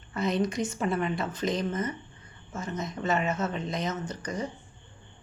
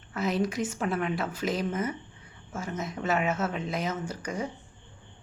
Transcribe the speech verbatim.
Increase பண்ண வேண்டாம் flame. பாருங்கள் இவ்வளோ அழகாக வெள்ளையாக வந்திருக்கு.